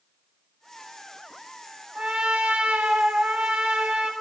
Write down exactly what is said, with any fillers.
(no speech)